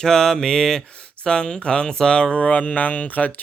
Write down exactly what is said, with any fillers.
ฉามิสังฆังสรณังคัจ